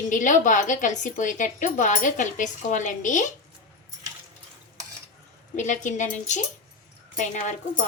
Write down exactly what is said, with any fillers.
పిండిలో బాగా కలిసిపోయేటట్టు బాగా కలిపేసుకోవాలండి. ఇలా కింద నుంచి పైన వరకు